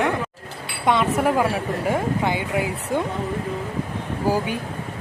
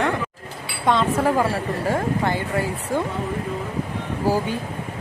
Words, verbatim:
parcel പറഞ്ഞിട്ടുണ്ട് fried റൈസും ഗോബി